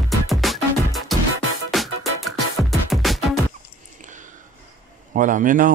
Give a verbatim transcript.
Voilà, maintenant